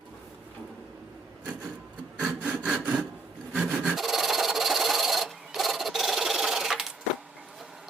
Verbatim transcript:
(no speech)